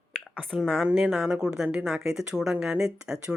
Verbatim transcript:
అసలు నాన్నే నానకూడదండి. నాకైతే చూడంగానే చూ